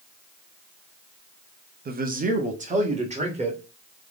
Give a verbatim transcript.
The vizier will tell you to drink it.